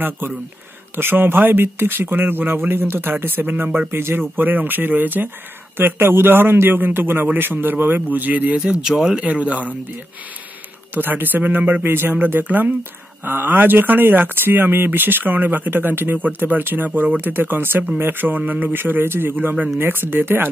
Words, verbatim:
করুন। তো সমবায় ভিত্তিক শিকনের গুণাবলী কিন্তু থার্টি সেভেন নাম্বার পেজের উপরের অংশেই রয়েছে। তো একটা উদাহরণ দিয়েও কিন্তু গুণাবলী সুন্দরভাবে বুঝিয়ে দিয়েছে, জল এর উদাহরণ দিয়ে। তো থার্টি সেভেন নাম্বার পেজে আমরা দেখলাম। আজ এখানেই রাখছি, আমি বিশেষ কারণে বাকিটা কন্টিনিউ করতে পারছি না। পরবর্তীতে কনসেপ্ট, ম্যাপস ও অন্যান্য বিষয় রয়েছে যেগুলো আমরা নেক্সট ডেতে